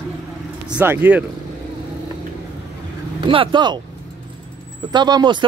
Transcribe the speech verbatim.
Zagueiro. Natal, eu tava mostrando